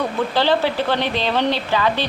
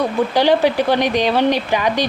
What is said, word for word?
బుట్టలో పెట్టుకొని దేవుణ్ణి ప్రార్థి